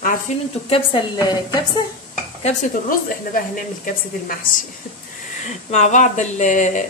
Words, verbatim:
عارفين انتوا الكبسه الكبسه كبسه الرز، احنا بقى هنعمل كبسه المحشي مع بعض.